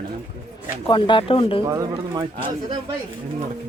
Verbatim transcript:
കൊണ്ടാട്ടം ഉണ്ട്.